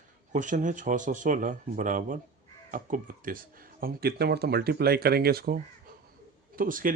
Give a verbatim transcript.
Question है छः सौ सोलह बराबर आपको बत्तीस। हम कितने मरतबा मल्टीप्लाई करेंगे इसको, तो उसके